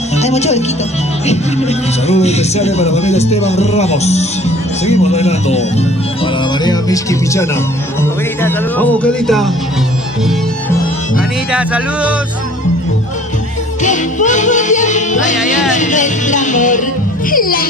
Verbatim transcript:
Hay mucho huequito. Saludos especiales para la familia Esteban Ramos. Seguimos bailando para María Miski Pichana. Anita, saludos. Vamos, Canita. Anita, saludos. Que poco tiempo ay, ay, ay. Nuestro amor. La